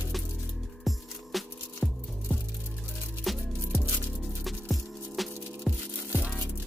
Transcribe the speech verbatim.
(no speech)